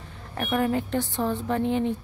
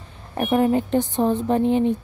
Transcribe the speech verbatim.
এখন আমি একটা সস বানিয়ে নিচ্ছি।